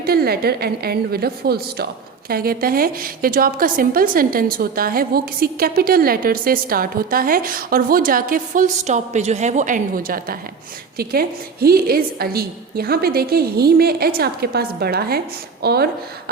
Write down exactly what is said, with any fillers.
Capital letter and and with a full stop. क्या कहता है कि जो आपका सिंपल सेंटेंस होता है वो किसी कैपिटल लेटर से स्टार्ट होता है और वो जाके फुल स्टॉप पे जो है वो एंड हो जाता है। ठीक है, ही इज़ अली, यहाँ पे देखें ही में एच आपके पास बड़ा है और